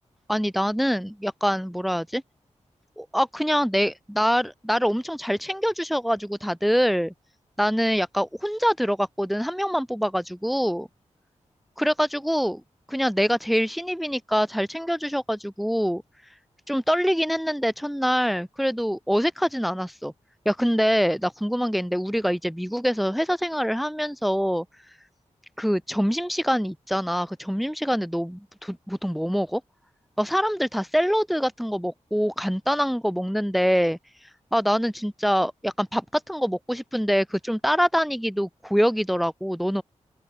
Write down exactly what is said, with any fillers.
아니, 나는 약간 뭐라 하지? 어, 아, 그냥 내, 나, 나를 엄청 잘 챙겨주셔가지고 다들 나는 약간 혼자 들어갔거든. 한 명만 뽑아가지고. 그래가지고 그냥 내가 제일 신입이니까 잘 챙겨주셔가지고 좀 떨리긴 했는데 첫날 그래도 어색하진 않았어. 야, 근데 나 궁금한 게 있는데 우리가 이제 미국에서 회사 생활을 하면서 그 점심시간이 있잖아. 그 점심시간에 너 도- 보통 뭐 먹어? 막 사람들 다 샐러드 같은 거 먹고 간단한 거 먹는데 아, 나는 진짜 약간 밥 같은 거 먹고 싶은데 그 좀 따라다니기도 고역이더라고. 너는